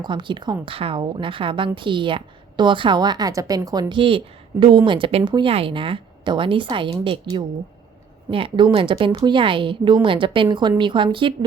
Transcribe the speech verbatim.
ความคิดของเขานะคะบางทีอ่ะตัวเขาอ่ะอาจจะเป็นคนที่ดูเหมือนจะเป็นผู้ใหญ่นะแต่ว่านิสัยยังเด็กอยู่เนี่ยดูเหมือนจะเป็นผู้ใหญ่ดูเหมือนจะเป็นคนมีความคิด